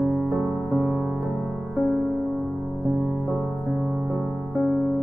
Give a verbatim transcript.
(no speech)